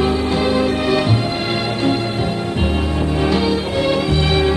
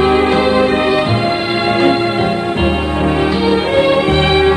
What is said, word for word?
(no speech)